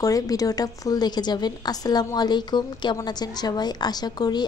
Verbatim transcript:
করে ভিডিওটা ফুল দেখে যাবেন। আসসালামু আলাইকুম, কেমন আছেন সবাই? আশা করি